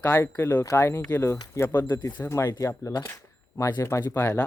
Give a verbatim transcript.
काय केलं काय नाही केलं या पद्धतीचं माहिती आपल्याला माझे माझी पाहायला